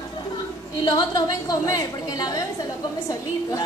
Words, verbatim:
Y los otros ven comer, porque la bebé se lo come solito.